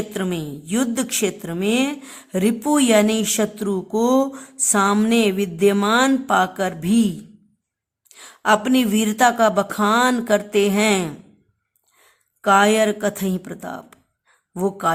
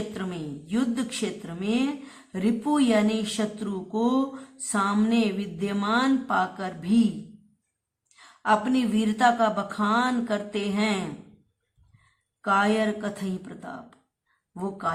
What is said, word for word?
क्षेत्र में, युद्ध क्षेत्र में रिपु यानी शत्रु को सामने विद्यमान पाकर भी अपनी वीरता का बखान करते हैं। कायर कथई प्रताप, वो